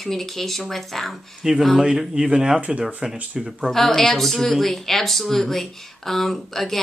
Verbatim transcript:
communication with them. Even um, later, even after they're finished through the program? Oh, absolutely, absolutely. Mm-hmm. um, again,